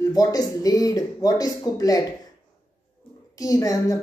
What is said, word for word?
what is lead, what is couplet, key